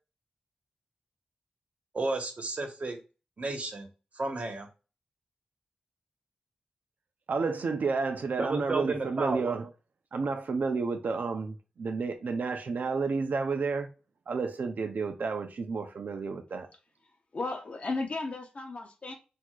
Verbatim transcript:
or a specific nation from Ham. I'll let Cynthia answer that. that I'm not really familiar. I'm not familiar with the um the na the nationalities that were there. I'll let Cynthia deal with that one. She's more familiar with that. Well, and again, that's not my stand.